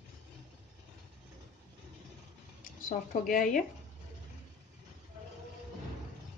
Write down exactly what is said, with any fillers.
Soft हो गया है ये।